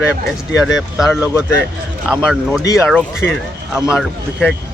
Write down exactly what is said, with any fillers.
S D R F তাৰ লগতে আমাৰ নদী আৰক্ষীৰ আমাৰ বিশেষ